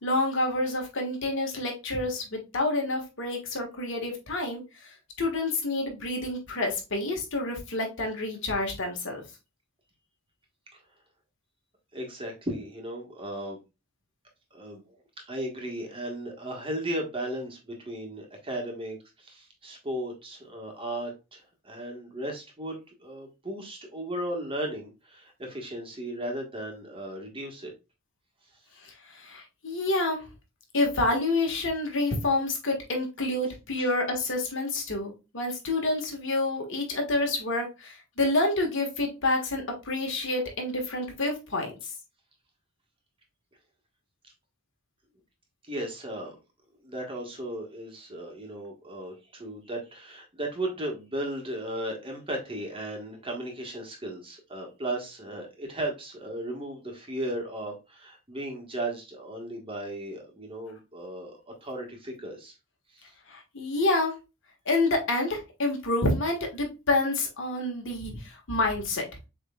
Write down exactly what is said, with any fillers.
Long hours of continuous lectures without enough breaks or creative time, students need breathing pre- space to reflect and recharge themselves. Exactly, you know, uh, uh, I agree. And a healthier balance between academics, sports, uh, art, and rest would uh, boost overall learning efficiency rather than uh, reduce it. Yeah, evaluation reforms could include peer assessments too. When students view each other's work, they learn to give feedbacks and appreciate in different viewpoints. Yes, uh, that also is, uh, you know, uh, true. That that would uh, build uh, empathy and communication skills. Uh, plus, uh, it helps uh, remove the fear of being judged only by, uh, you know, uh, authority figures. Yeah, in the end, improvement depends on the mindset.